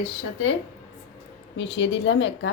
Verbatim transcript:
এর সাথে মিশিয়ে দিলাম এক কাপ